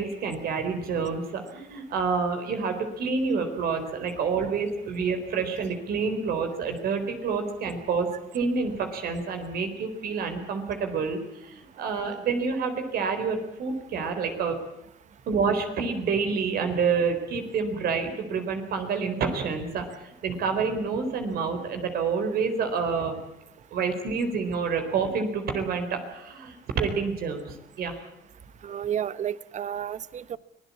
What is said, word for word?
can carry germs. Uh, you have to clean your clothes, like always wear fresh and clean clothes. Uh, dirty clothes can cause skin infections and make you feel uncomfortable. Uh, then you have to carry your food care, like a wash feet daily and uh, keep them dry to prevent fungal infections. Uh, then covering nose and mouth, and that always uh, while sneezing or uh, coughing to prevent uh, spreading germs. Yeah. Uh, yeah, like uh, as we talk